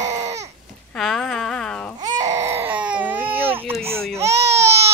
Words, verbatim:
好好好，哦呦呦呦呦。